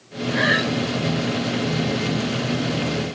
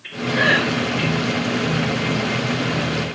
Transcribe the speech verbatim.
(no speech)